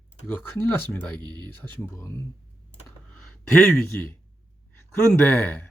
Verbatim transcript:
이거 큰일 났습니다. 이 사신 분. 대위기. 그런데